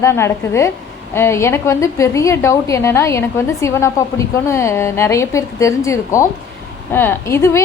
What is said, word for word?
தான் நடக்குது. எனக்கு வந்து பெரிய டவுட் என்னென்னா, எனக்கு வந்து சிவன் அப்பா பிடிக்கும்னு நிறைய பேருக்கு தெரிஞ்சிருக்கும். இதுவே